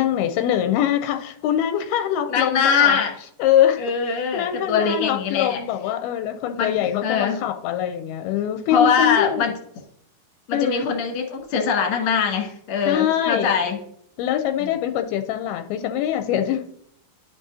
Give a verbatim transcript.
นั่งไหนเสนอหน้าค่ะ กูนั่งหน้ารับนั่งหน้า เออ เออ นั่งคือตัวเล็กอย่างนี้แหละบอกว่าเออแล้วคนตัวใหญ่เขาก็มาขับอะไรอย่างเงี้ยเออเพราะว่ามันมันจะมีคนนึงที่ต้องเสียสละนั่งหน้าไงเออเข้าใจแล้วฉันไม่ได้เป็นคนเสียสละคือฉันไม่ได้อยากเสีย